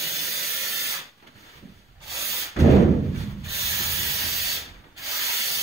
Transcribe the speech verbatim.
(no speech)